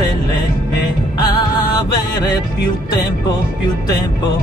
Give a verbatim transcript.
avere più tempo, più tempo